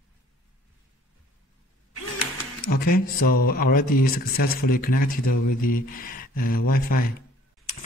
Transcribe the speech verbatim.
Okay, so already successfully connected with the uh, Wi-Fi.